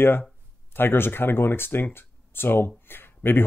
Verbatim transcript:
Yeah, tigers are kind of going extinct. So maybe